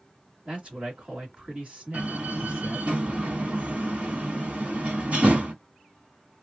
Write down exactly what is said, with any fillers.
That's what I call a pretty snick, he said.